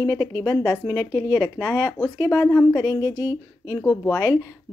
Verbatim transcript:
में तकरीबन दस मिनट के लिए रखना है। उसके बाद हम करेंगे जी इनको बॉयल।